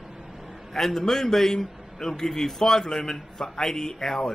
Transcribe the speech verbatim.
And the Moonbeam, it'll give you five lumen for eighty hours.